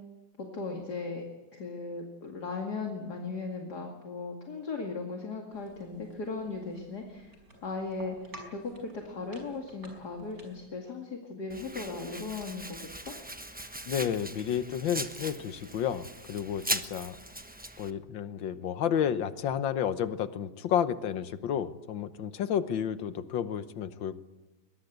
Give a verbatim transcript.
보통 이제 그 라면 아니면은 막 뭐 통조림 이런 걸 생각할 텐데 그런 류 대신에 아예 배고플 때 바로 해 먹을 수 있는 밥을 좀 집에 상시 구비를 해둬라 이런 거겠죠? 네, 미리 좀 해, 해 두시고요. 그리고 진짜 뭐 이런 게 뭐 하루에 야채 하나를 어제보다 좀 추가하겠다 이런 식으로 좀, 좀 채소 비율도 높여 보시면 좋을